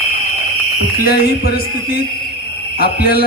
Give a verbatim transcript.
कुठल्याही परिस्थितीत आपल्याला